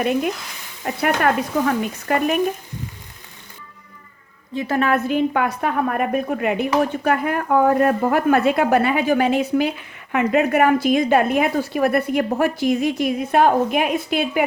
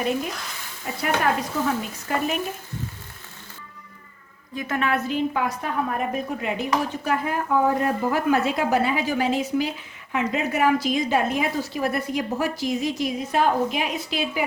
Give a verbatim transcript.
करेंगे। अच्छा सा अब इसको हम मिक्स कर लेंगे। ये तो नाजरीन पास्ता हमारा बिल्कुल रेडी हो चुका है और बहुत मज़े का बना है। जो मैंने इसमें सौ ग्राम चीज़ डाली है तो उसकी वजह से ये बहुत चीज़ी चीज़ी सा हो गया। इस स्टेज पे